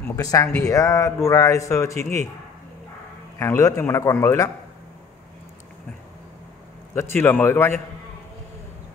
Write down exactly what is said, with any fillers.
Một cái sang đĩa Duraicer chín nghìn, hàng lướt nhưng mà nó còn mới lắm, rất chi là mới các bác nhé.